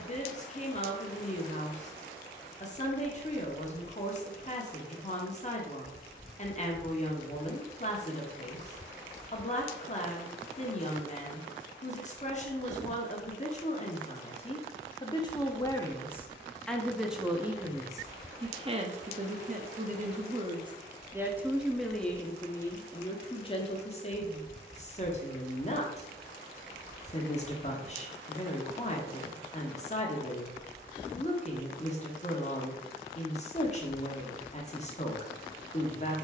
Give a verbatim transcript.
Bibbs came out of the Mew House. A Sunday trio was in course of passage upon the sidewalk. An ample young woman, placid of face, a black-clad, thin young man, whose expression was one of habitual anxiety, habitual wariness, and habitual eagerness. You can't because you can't put it into words. They are too humiliating for me, and you're too gentle to save them. Certainly not, said Mister Fyshe, very quietly and decidedly, looking at Mister Furlong in a searching way as he spoke. Ut